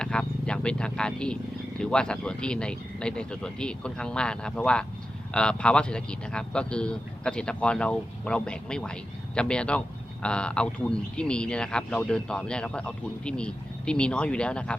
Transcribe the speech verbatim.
นะครับอย่างเป็นทางการที่ถือว่าสัดส่วนที่ในในในสัดส่วนที่ค่อนข้างมากนะครับเพราะว่าภาวะเศรษฐกิจนะครับก็คือเกษตรกรเราเราแบกไม่ไหวจำเป็นต้องเอาทุนที่มีเนี่ยนะครับเราเดินต่อไม่ได้เราก็เอาทุนที่มีที่มีน้อยอยู่แล้วนะครับ